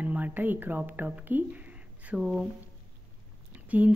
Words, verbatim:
అన్నమాట ఈ crop టాప్కి. So jeans